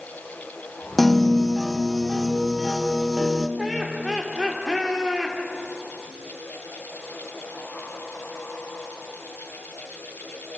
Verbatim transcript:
(no speech)